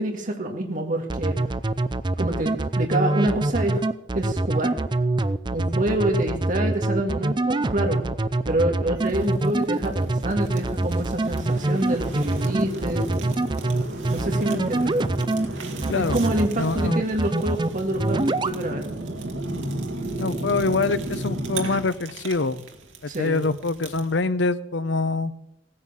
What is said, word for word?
tiene que ser lo mismo, porque, como te explicaba, una cosa es, es jugar un juego que te distrae, te saca un momento, claro, pero otra es un juego que te deja pensando, te deja como esa sensación de lo que viviste. No sé si me entiendes. Claro, es como el impacto no, no. que tienen los juegos cuando los juegas por primera vez. Es un juego igual, es que es un juego más reflexivo. Sí. Hay otros juegos que son brain dead, como